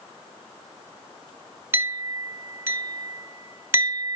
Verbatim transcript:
(no speech)